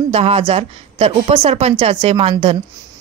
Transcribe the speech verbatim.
दहा हजार तर उपसरपंचाचे मानधन